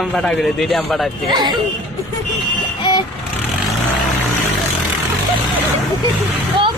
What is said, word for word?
পাটা করে দুইটা আম পাঠাচ্ছি